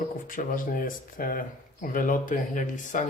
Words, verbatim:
Przeważnie jest wyloty, jak i ssanie.